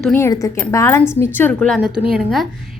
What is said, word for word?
துணி எடுத்திருக்கேன். பேலன்ஸ் மிச்சம் இருக்குல்ல அந்த துணி எடுங்க.